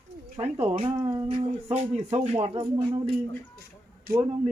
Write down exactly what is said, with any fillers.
Bánh tổ nó sâu bị sâu mọt nó nó đi, chúa nó không đi.